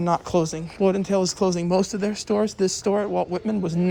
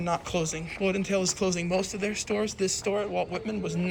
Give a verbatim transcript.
not closing. Lord and Taylor is closing most of their stores. This store at Walt Whitman was